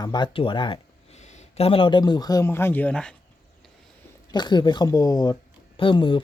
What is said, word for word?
สามบาสจั่วได้ก็ทำให้เราได้มือเพิ่มค่อนข้างเยอะนะก็คือเป็นคอมโบเพิ่มมือ